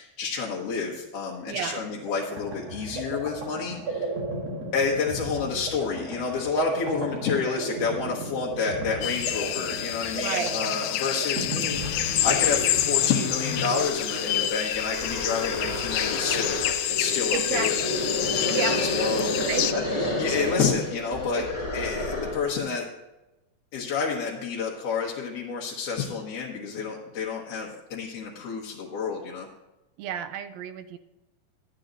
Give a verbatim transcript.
just trying to live um, and yeah. just trying to make life a little bit easier with money, and then it's a whole other story. You know, there's a lot of people who are materialistic that want to flaunt that, that Range Rover, you know what I mean? Right. Uh, versus me, I could have fourteen million dollars in the, in the bank and I could be driving a nineteen ninety-six. It's still okay. Yeah. yeah. Listen, you know, but uh, the person that is driving that beat up car is going to be more successful in the end because they don't they don't have anything to prove to the world, you know? Yeah, I agree with you.